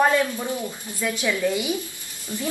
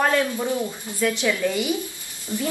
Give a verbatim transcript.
oale în brâu zece lei.